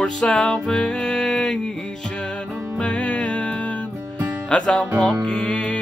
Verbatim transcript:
for salvation of man as I'm walking